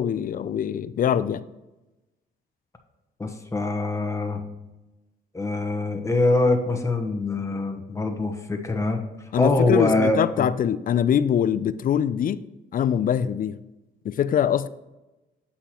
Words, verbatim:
وبي- وبيعرض يعني. بس ف آه، ايه رأيك مثلا آه، برضو في فكرة انا اه الفكره هو اللي سمعتها بتاعت الانابيب والبترول دي انا منبهر بيها الفكره اصلا.